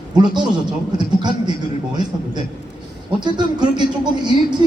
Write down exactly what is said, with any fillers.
물론 떨어졌죠. 근데 북한 개그를 뭐 했었는데 어쨌든 그렇게 조금 일찍